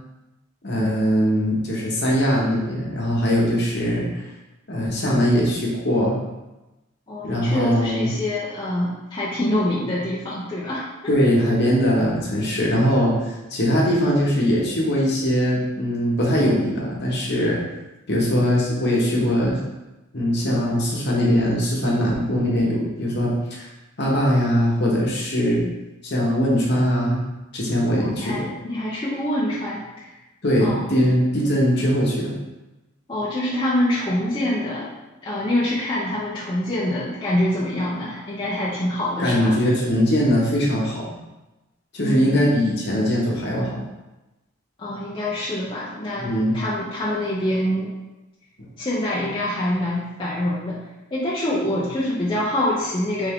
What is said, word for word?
嗯，就是三亚那边，然后还有就是，呃，厦门也去过。哦，你然去的都是一后些，呃，还挺有名的地方，对吧？对，海边的城市，然后其他地方就是也去过一些，嗯，不太有名的，但是比如说我也去过，嗯，像四川那边，四川南部那边有，比如说阿坝呀，或者是像汶川啊，之前我也哦，你还去过。你还去过汶川。对，哦。地地震之后去的。哦，就是他们重建的，呃，你有去看他们重建的感觉怎么样呢？应该还挺好的，是吧？感觉重建的非常好，就是应该嗯。比以前的建筑还要好。哦，应该是的吧。那嗯。他们他们那边现在应该还蛮繁荣的。诶，但是我就是比较好奇那个